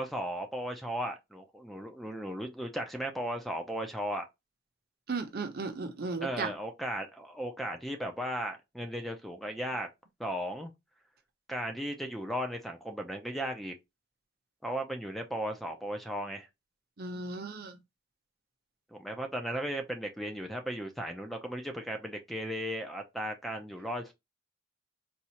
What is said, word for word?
สปวชอ่ะหนูหนูหนูหนูรู้จักใช่ไหมปวสปวชอ่ะอืมอืมอืมอืมอืมเออโอกาสโอกาสที่แบบว่าเงินเดือนจะสูงก็ยากสองการที่จะอยู่รอดในสังคมแบบนั้นก็ยากอีกเพราะว่าเป็นอยู่ในปวสปวชไงอืมถูกไหมเพราะตอนนั้นเราก็ยังเป็นเด็กเรียนอยู่ถ้าไปอยู่สายนู้นเราก็ไม่รู้จะไปกลายเป็นเด็กเกเรอัตราการอยู่รอด